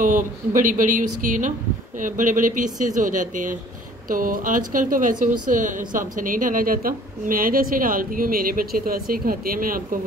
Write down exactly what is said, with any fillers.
तो बड़ी बड़ी उसकी ना बड़े बड़े पीसेस हो जाते हैं। तो आजकल तो वैसे उस हिसाब से नहीं डाला जाता, मैं जैसे डालती हूँ, मेरे बच्चे तो ऐसे ही खाते हैं। मैं आपको